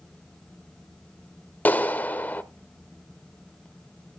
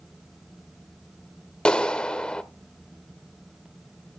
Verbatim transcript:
(no speech)